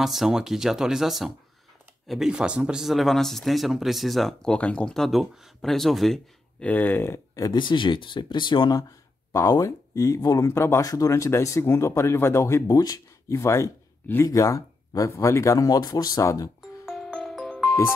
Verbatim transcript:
ação aqui de atualização. É bem fácil, não precisa levar na assistência, não precisa colocar em computador para resolver. É, é desse jeito, você pressiona Power e volume para baixo durante dez segundos, o aparelho vai dar o reboot e vai ligar, vai, vai ligar no modo forçado.